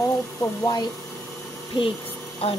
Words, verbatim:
all the white peaks are